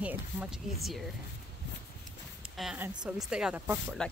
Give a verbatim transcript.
much easier. And so we stay at a park for like